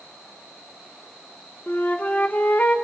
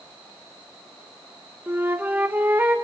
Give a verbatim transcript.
(no speech)